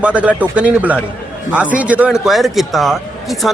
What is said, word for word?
ਬਾਅਦ ਅਗਲਾ ਟੋਕਨ ਹੀ ਨਹੀਂ ਬੁਲਾ ਰਹੀ। ਅਸੀਂ ਜਦੋਂ ਇਨਕੁਆਇਰ ਕੀਤਾ ਕਿ